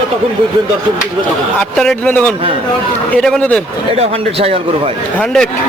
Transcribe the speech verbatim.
তখন বুঝবেন, দর্শক বুঝবে তখন। আটটা রেট দেবেন তখন। এটা কত দেন? এটা হান্ড্রেড সাইকেল করে ভাই, হান্ড্রেড